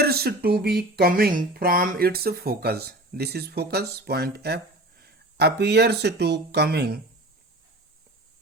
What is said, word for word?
appears to be coming from its focus. This is focus point F. Appears to coming